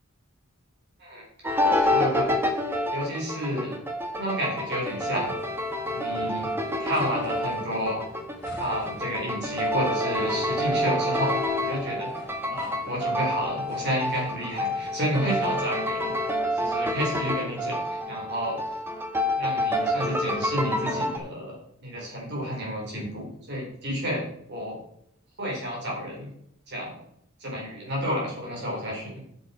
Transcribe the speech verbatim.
尤其是那种感觉就有点像你看完了很多啊、呃、这个影集或者是实境秀之后，你就觉得啊、呃、我准备好了，我现在应该很厉害，所以你会想要找一个人，就是可以继续跟你讲，然后让你算是检视你自己的你的程度和你有没有进步。所以的确我会想要找人讲这门语言。那对我来说，那时候我在学